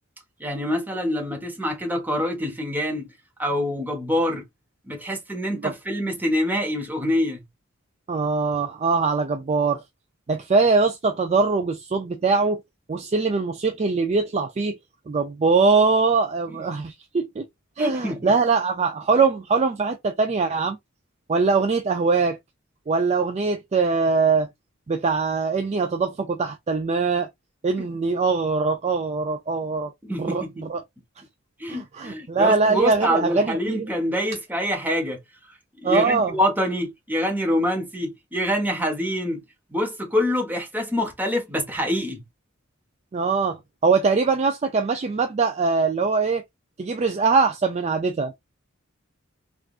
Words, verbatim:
يعني مثلًا لمّا تسمع كده قارئة الفنجان أو جبار، بتحس إن أنت في فيلم سينمائي مش أغنية. آه آه على جبار. ده كفاية يا اسطى تدرج الصوت بتاعه والسلم الموسيقي اللي بيطلع فيه جبار. لا لا، حلم حلم في حتة تانية يا عم. ولا أغنية أهواك، ولا أغنية آه، بتاع إني أتدفق تحت الماء، إني أغرق أغرق أغرق. يا لا اسطى لا، ليه بُص، أغاني عبد أغاني الحليم كتير. كان دايس في أي حاجة، يغني آه وطني، يغني رومانسي، يغني حزين، بُص كلّه بإحساس مختلف بس حقيقي. آه هو تقريبا يا اسطى كان ماشي بمبدأ آه، اللي هو إيه، تجيب رزقها أحسن من قعدتها.